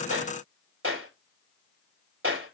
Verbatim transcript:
(no speech)